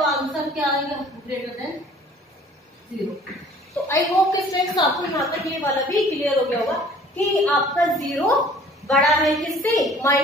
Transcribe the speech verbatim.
तो आंसर क्या आएगा, ग्रेटर देन जीरो। तो आई होप कि स्टूडेंट्स आपको यहाँ तक ये वाला भी क्लियर हो गया होगा कि आपका जीरो बड़ा है किससे,